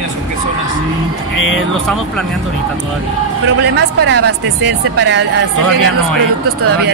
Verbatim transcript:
¿O qué zonas? Eh, lo estamos planeando ahorita todavía. ¿Problemas para abastecerse, para hacer llegar los productos todavía? todavía